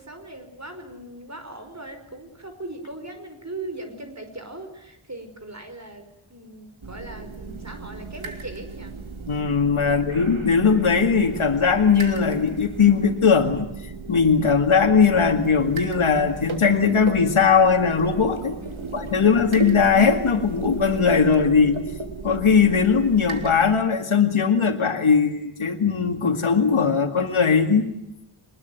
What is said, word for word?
Sống này quá mình quá ổn rồi nên cũng không có gì cố gắng, nên cứ dậm chân tại chỗ thì lại là gọi là xã hội là kém phát triển nhỉ. Ừ, mà đến, đến lúc đấy thì cảm giác như là những cái phim cái tưởng mình cảm giác như là kiểu như là chiến tranh giữa các vì sao hay là robot ấy, mọi thứ nó sinh ra hết nó phục vụ con người rồi thì có khi đến lúc nhiều quá nó lại xâm chiếm ngược lại cái cuộc sống của con người ấy.